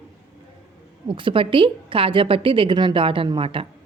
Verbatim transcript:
ఉక్సు పట్టి కాజా పట్టి దగ్గర ఉన్న డాట్ అనమాట.